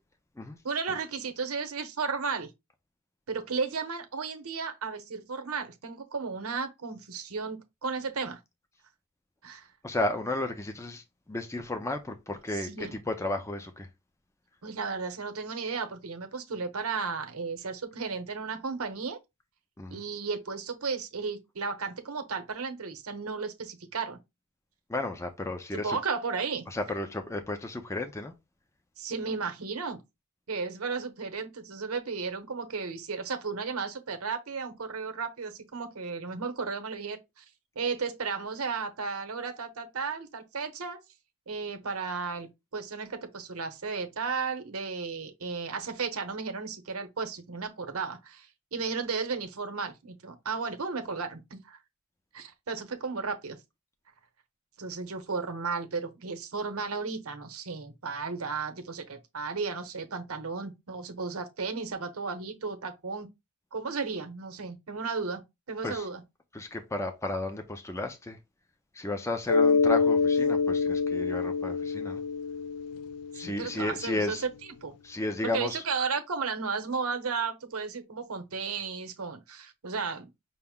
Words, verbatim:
Ujú. Uno de los requisitos es ir formal. Pero ¿qué le llaman hoy en día a vestir formal? Tengo como una confusión con ese tema. O sea, uno de los requisitos es vestir formal por- porque qué Sí. tipo de trabajo es o qué. Pues la verdad es que no tengo ni idea, porque yo me postulé para eh, ser subgerente en una compañía Ujú. y el puesto, pues, el, la vacante como tal para la entrevista no lo especificaron. Bueno, o sea, pero si eres Supongo sub- que va por ahí. o sea, pero el, cho- el puesto es subgerente, ¿no? Sí, me imagino que es para subgerente. Entonces me pidieron como que hiciera, o sea, fue una llamada súper rápida, un correo rápido, así como que lo mismo el correo me lo dijeron. Eh, te esperamos a tal hora, tal, tal, tal, tal fecha, eh, para el puesto en el que te postulaste de tal, de eh, hace fecha, no me dijeron ni siquiera el puesto, yo no me acordaba. Y me dijeron, debes venir formal. Y yo, ah, bueno, y pum, me colgaron. Entonces fue como rápido. Entonces yo formal, pero ¿qué es formal ahorita? No sé, falda, tipo secretaria, no sé, pantalón, no se puede usar tenis, zapato bajito, tacón. ¿Cómo sería? No sé, tengo una duda, tengo esa Pues, duda. pues que para, para dónde postulaste. Si vas a hacer un trabajo de oficina, pues tienes que llevar ropa de oficina, ¿no? Sí, Si, pero si, todas se si usa es, ese tipo. si es, Porque he visto que digamos, ahora como las nuevas modas ya tú puedes ir como con tenis, con, o sea,